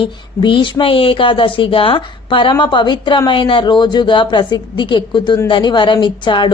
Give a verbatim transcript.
భీష్మ ఏకాదశిగా పరమ పవిత్రమైన రోజుగా ప్రసిద్ధికెక్కుతుందని వరమిచ్చాడు.